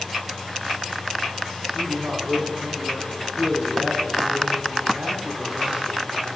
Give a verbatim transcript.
He did not wait until the field was out and then ask you for